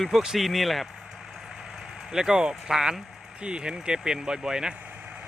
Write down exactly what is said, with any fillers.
คือพวกซีนนี่แหละครับแล้วก็ผลานที่เห็นแกเปลี่ยนบ่อยๆนะ